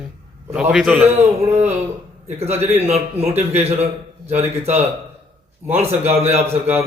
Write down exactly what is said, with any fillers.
ਨੌਕਰੀ ਤੋਂ ਹੁਣ ਇੱਕ ਤਾਂ ਜਿਹੜੀ ਨੋਟੀਫਿਕੇਸ਼ਨ ਜਾਰੀ ਕੀਤਾ ਮਾਨ ਸਰਕਾਰ ਨੇ, ਆਪ ਸਰਕਾਰ